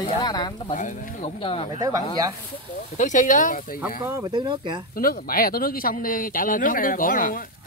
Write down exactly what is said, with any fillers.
Lá nè, nó bệnh nó rụng cho. Mày tưới bằng gì vậy? Mày tưới xi đó. Không có, mày tưới nước kìa. Tưới nước bậy à, tưới nước dưới sông đi chạy lên nước nước rụng à.